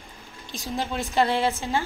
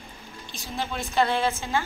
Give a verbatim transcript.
কি সুন্দর পরিষ্কার হয়ে গেছে না?